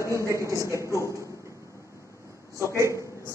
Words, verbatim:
mean that it is approved. So, okay.